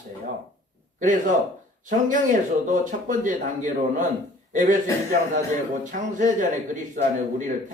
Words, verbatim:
있어요. 그래서 성경에서도 첫 번째 단계로는 에베소 일 장 사 절에 그 창세전에 그리스도 안에 우리를